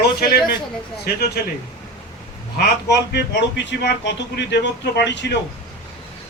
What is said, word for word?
বড় ছেলে সেজ ছেলে। ভাত গল্পে বড় পিসিমার কতগুলি দেবত্র বাড়ি ছিল,